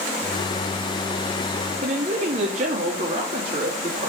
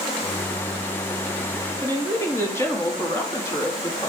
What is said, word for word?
And in reading the general parameter of the